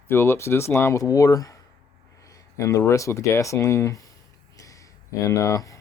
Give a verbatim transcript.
Fill up to this line with water and the rest with gasoline. And uh,